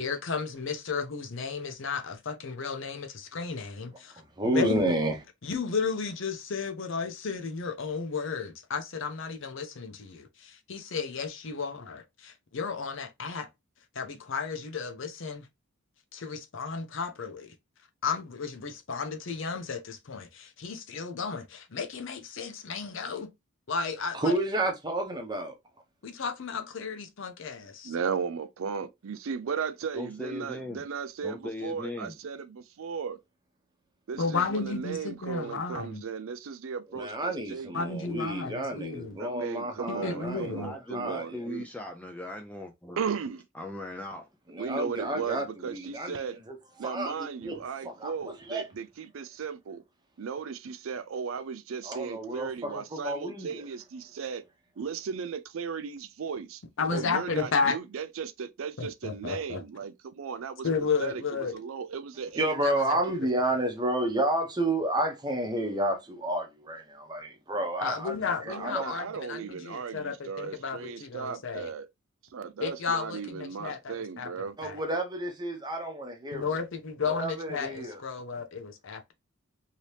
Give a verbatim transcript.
Here comes Mister whose name is not a fucking real name, it's a screen name. Whose name? You literally just said what I said in your own words. I said, I'm not even listening to you. He said, yes, you are. You're on an app that requires you to listen to respond properly. I'm re responding to Yums at this point. He's still going. Make it make sense, Mango. Like, I, who like, is y'all talking about? We talking about Clarity's punk ass. Now I'm a punk. You see, what I tell you, didn't I, didn't I say it before? I said it before. This well, is why when did the name calling comes in. This is the approach. Man, I need some more weed. Y'all niggas blowing my heart. I just bought the weed shop, nigga. I ain't going I ran out. We know what it was because she said, now mind you, I quote, they, they keep it simple. Notice you said, oh, I was just saying Clarity. While simultaneously said, listening to Clarity's voice. I was after the fact. That's just the, that's just the name. Like, come on, that was pathetic. It was a little. It was a. Yo, bro, I'm gonna be honest, bro. Y'all two, I can't hear y'all two argue right now. Like, bro, I, uh, we're not, we're not arguing. I need you to shut up and think about what you're gonna say. If y'all look in the chat, that was after the fact. Whatever this is, I don't want to hear it. Or if you go in the chat and scroll up, it was after.